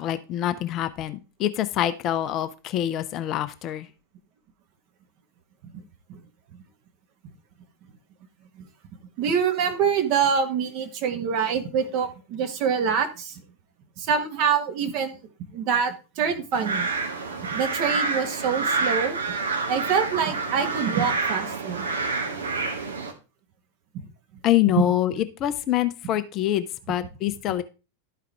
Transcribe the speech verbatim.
like nothing happened. It's a cycle of chaos and laughter. Do you remember the mini train ride we took just to relax? Somehow, even that turned funny. The train was so slow, I felt like I could walk faster. I know it was meant for kids, but we still